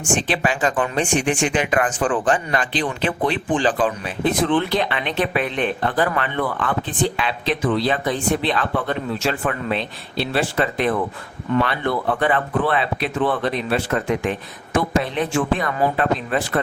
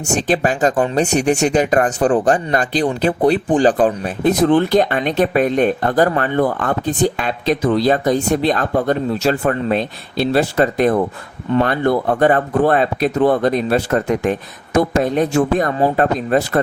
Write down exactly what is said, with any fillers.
MC के bank account में सीधे सीधे ट्रांसफर होगा, ना कि उनके कोई पूल अकाउंट में। इस रूल के आने के पहले अगर मान लो आप किसी ऐप के थ्रू या कहीं से भी आप अगर म्यूचुअल फंड में इन्वेस्ट करते हो, मान लो अगर आप ग्रो ऐप के थ्रू अगर इन्वेस्ट करते थे तो पहले जो भी अमाउंट आप इन्वेस्ट कर